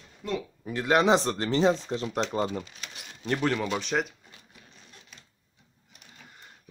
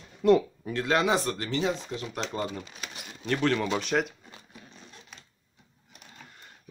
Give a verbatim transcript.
Ну, не для нас, а для меня, скажем так, ладно. Не будем обобщать.